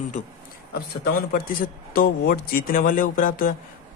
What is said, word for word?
अब सत्तावन प्रतिशत तो वोट जीतने वाले को प्राप्त हुआ,